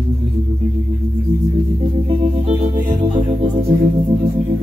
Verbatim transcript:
(no speech)